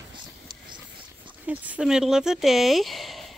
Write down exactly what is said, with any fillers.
It's the middle of the day.